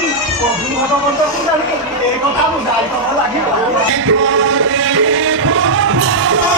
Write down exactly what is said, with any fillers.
এই কথা বুঝাই কথা লাগিব।